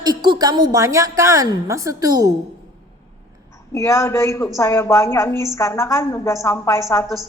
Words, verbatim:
ikut kamu banyak kan masa tu? Ya, udah ikut saya banyak, Miss. Karena kan udah sampai seratus